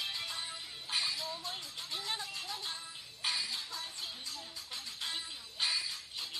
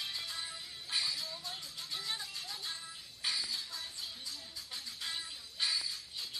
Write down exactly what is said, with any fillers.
の思いみんなの心にみんなの心に響くの。